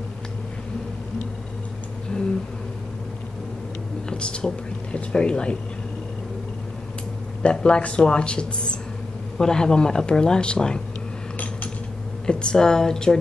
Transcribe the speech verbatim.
Um, that's taupe right there. It's very light. That black swatch, it's what I have on my upper lash line. It's uh, Jordana.